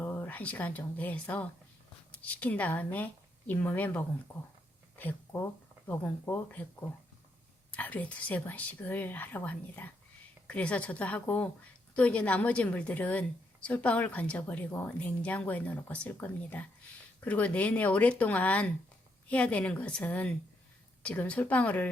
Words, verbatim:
한 시간 정도 해서 식힌 다음에 잇몸에 머금고 뱉고 머금고 뱉고 하루에 두세 번씩을 하라고 합니다. 그래서 저도 하고 또 이제 나머지 물들은 솔방울 건져버리고 냉장고에 넣어놓고 쓸 겁니다. 그리고 내내 오랫동안 해야 되는 것은 지금 솔방울을